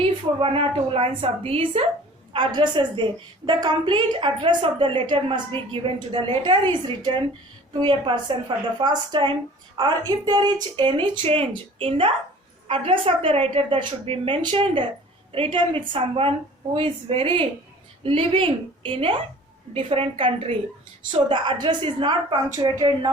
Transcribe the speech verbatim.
for one or two lines of these addresses there. The complete address of the letter must be given to the letter is written to a person for the first time, or if there is any change in the address of the writer, that should be mentioned, written with someone who is very living in a different country. So the address is not punctuated now.